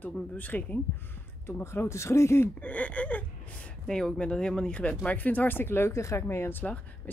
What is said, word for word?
tot mijn beschikking. Tot mijn grote schikking. Nee joh, ik ben dat helemaal niet gewend. Maar ik vind het hartstikke leuk, daar ga ik mee aan de slag.